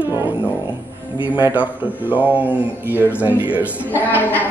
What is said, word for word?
Oh no, we met after long years and years. Yeah, yeah.